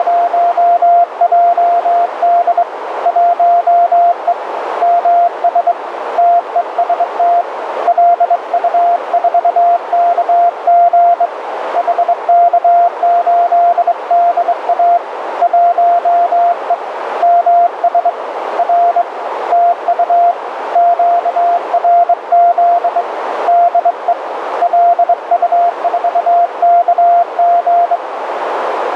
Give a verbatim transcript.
(no speech)